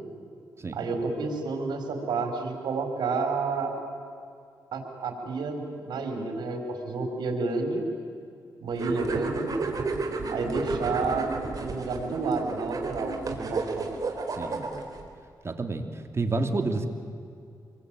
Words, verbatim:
Sim. Aí eu tô pensando nessa parte de colocar a, a pia na ilha, né? Eu posso fazer uma pia grande, uma ilha grande, aí deixar um lugar pro lado, na lateral, no balcão. Sim. Exatamente. Tem vários modelos.